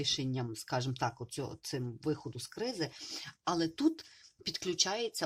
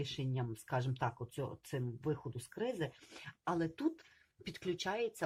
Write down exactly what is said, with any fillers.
рішенням, скажімо так, оцього, цим виходу з кризи, але тут підключається